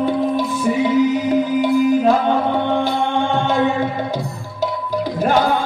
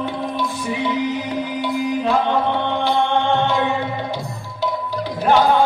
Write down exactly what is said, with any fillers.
Sri Ram